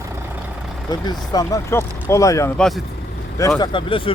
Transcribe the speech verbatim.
Kırgızistan'dan çok kolay yani basit. beş dakika bile sürmüyor.